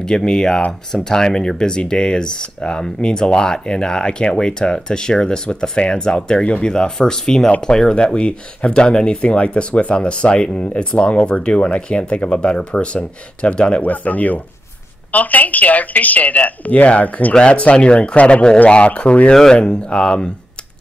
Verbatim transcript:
Give me uh, some time in your busy day is um, means a lot, and uh, I can't wait to, to share this with the fans out there. You'll be the first female player that we have done anything like this with on the site, and it's long overdue, and I can't think of a better person to have done it with than you. Well, thank you. I appreciate it. Yeah, congrats on your incredible uh, career, and um,